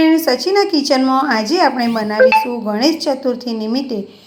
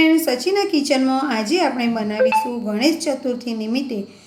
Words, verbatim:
સચીના કિચનમાં આજે આપણે બનાવીશું ગણેશ ચતુર્થી નિમિત્તે